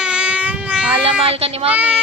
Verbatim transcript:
Mahal na mahal ka ni Mami.